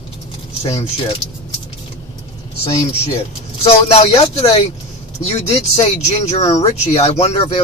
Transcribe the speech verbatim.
Same shit. Same shit. So now yesterday, you did say Ginger and Richie. I wonder if they